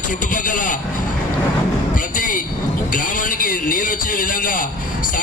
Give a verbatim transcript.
చుట్టుపక్కల ప్రతి గ్రామానికి నీళ్ళు వచ్చే విధంగా